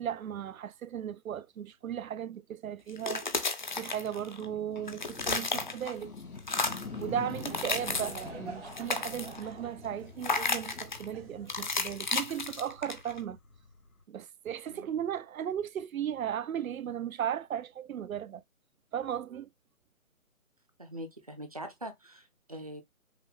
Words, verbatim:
لأ، ما حسّيت إن في وقت مش كل حاجة أنتِ بتسعي فيها في حاجة برضه ممكن تكوني مش واخدة بالِك، وده عامل اكتئاب بقى، إن مش كل حاجة أنتِ مهما سعيتِ يا مش واخدة بالِك يا مش واخدة بالِك، ممكن تتأخّر فاهمة، بس إحساسِك إن أنا أنا نِفْسي فيها، أعمل إيه؟ ما أنا مش عارفة أعيش حياتي من غيرها، فاهمة قصدي؟ فاهماكِ، فاهماكِ. عارفة آآ